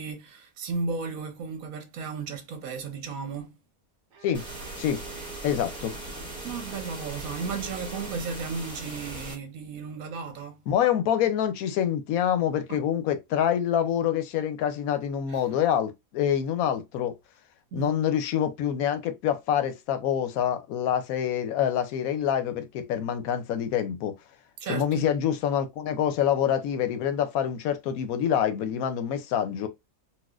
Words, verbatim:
simbolico che comunque per te ha un certo peso, diciamo. Sì, sì, esatto. Una bella cosa, immagino che comunque siete amici di lunga data. Ma è un po' che non ci sentiamo perché comunque tra il lavoro che si era incasinato in un modo e, al- e in un altro non riuscivo più neanche più a fare sta cosa la, se- eh, la sera in live perché per mancanza di tempo. Se mo Certo. mi si aggiustano alcune cose lavorative, riprendo a fare un certo tipo di live, gli mando un messaggio